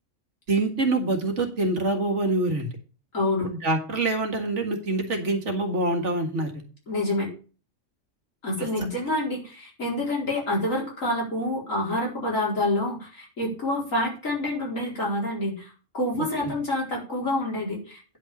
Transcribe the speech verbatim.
తింటే నువ్వు బతుకుతావు తినరా బాబు అనేవారండి. అవును. ఇప్పుడు డాక్టర్‌లేమంటారంటే "నువ్వు తిండి తగ్గించమ్మా బావుంటావు" అంటున్నారండి. నిజమే. అంటే అసలు స నిజంగా అండి. ఎందుకంటే అదివరకు కాలపు ఆహారపు పదార్థాల్లో ఎక్కువ ఫ్యాట్ కంటెంట్ ఉండేది కాదండి. కొవ్వు ఓకే. శాతం చాలా తక్కువగా ఉండేది.